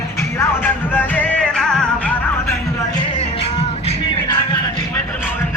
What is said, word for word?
రామదండుగా లేనా రామదండుగా లేనా